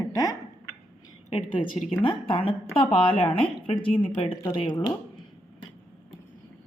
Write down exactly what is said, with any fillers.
ഇട്ട് എടുത്ത് വെച്ചിരിക്കുന്ന തണുത്ത പാലാണ് ഫ്രിഡ്ജിൽ നിന്ന് ഇപ്പോൾ എടുത്തതേ ഉള്ളൂ.